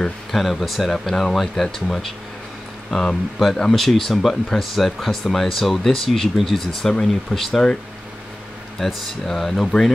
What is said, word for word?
kind of a setup, and I don't like that too much. Um, but I'm gonna show you some button presses I've customized. So this usually brings you to the start menu. Push start. That's uh, no brainer.